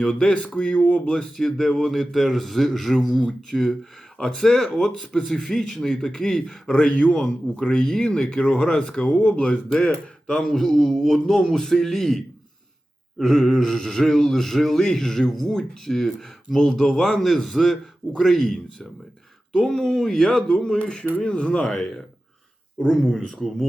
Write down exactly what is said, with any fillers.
Одеської області, де вони теж живуть. А це от специфічний такий район України, Кіровоградська область, де там у одному селі жили, живуть молдовани з українцями. Тому я думаю, що він знає румунську мову.